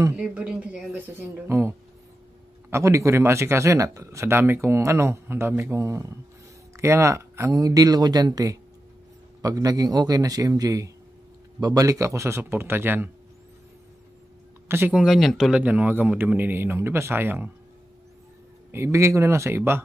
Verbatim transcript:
Libo din kasi ang gastusin doon. Oo. Ako di ko rin maasikaso yun at sa dami kong ano, ang dami kong... Kaya nga, ang deal ko dyan, te, pag naging okay na si M J, babalik ako sa suporta dyan. Kasi kung ganyan, tulad yan, mga gamot di man iniinom, di ba sayang? Ibigay ko na lang sa iba.